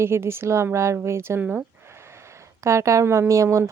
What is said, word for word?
রেখে দিছিল আমরা আর এই জন্য কার কার মামি এমন